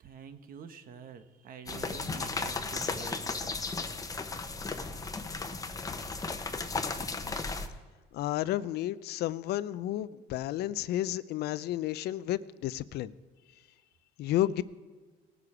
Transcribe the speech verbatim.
Thank you, sir. I really appreciate your words. Arav needs someone who balance his imagination with discipline. You give